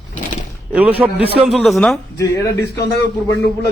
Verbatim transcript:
এগুলো সব ডিসকাউন্ট চলতেছে না? জি, এটা ডিসকাউন্ট থাকবে কুরবানির উপলক্ষে।